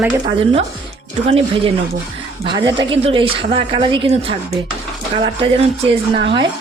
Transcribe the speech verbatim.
লাগে তার জন্য একটুখানি ভেজে নেবো। ভাজাটা কিন্তু এই সাদা কালারই কিন্তু থাকবে, কালারটা যেন চেঞ্জ না হয়